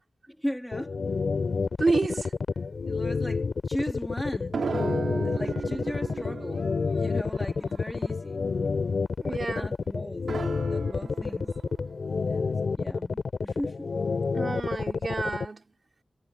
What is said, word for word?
You know? Please. It was like, choose one. Like, choose your struggle. You know, like, it's very easy. But Yeah. not both. Not both things. And yeah. Oh my god.